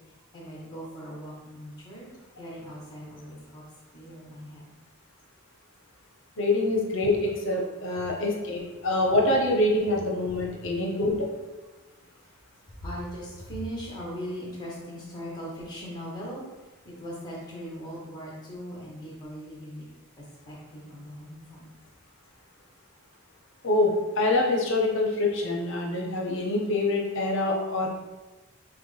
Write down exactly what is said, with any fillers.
I might go for a walk in nature. Getting outside always helps clear my head. Reading is great except, uh, escape. Uh, what are you reading at the moment? Any good? I just finished a really interesting historical fiction novel. It was set during World War two and gave a really unique perspective on the home front. Oh, I love historical fiction. Uh, do you have any favorite era or